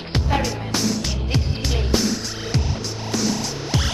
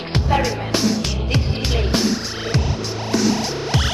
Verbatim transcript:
experiment in this place.